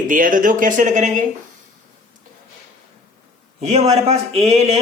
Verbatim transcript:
दिया है तो देखो कैसे करेंगे। ये हमारे पास ए एल